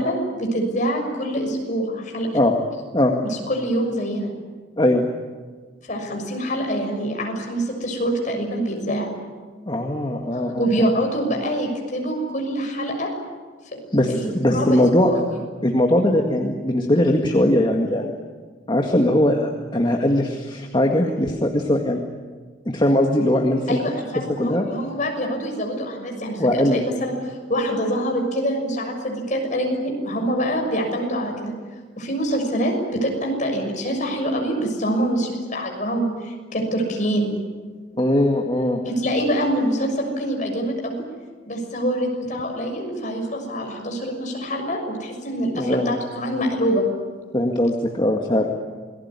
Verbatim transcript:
بتتذاع كل أسبوع حلقة، آه، آه. مش كل يوم زينا. أيوه. فخمسين حلقة يعني قعد خمس ست شهور تقريبًا بيتذاع. آه، آه، آه. وبيقعدوا بقى يكتبوا كل حلقة في بس في بس ربع الموضوع أسبوع. الموضوع ده يعني بالنسبة لي غريب شوية يعني يعني عارفة اللي هو أنا هألِّف حاجة لسه لسه يعني أنتِ فاهمة قصدي؟ اللي هو أنا لسه أيوه أنا القصة فاهمة، ما كلها هم بقى بيقعدوا يزودوا أحداث، يعني فجأة تلاقي وأقل مثلًا واحدة ظهرت كده مش عارفة دي كانت قريبة مين، ما هم بقى بيعتمدوا على كده. وفي مسلسلات بتبقى أنت يعني شايفها حلوة أوي، بس هم مش بتبقى عاجباهم كالتركيين. إمم، إمم. بتلاقي بقى إن المسلسل ممكن يبقى جامد أوي، بس هو الريت بتاعه قليل، فهيخلص على حداشر، اتناشر حلقة، وتحس إن القفلة إمم. بتاعته كمان مقلوبة. فهمت قصدِك آه فعلًا.